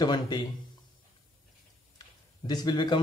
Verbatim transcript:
twenty. This will become